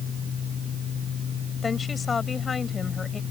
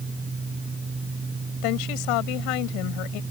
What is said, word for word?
Then she saw behind him her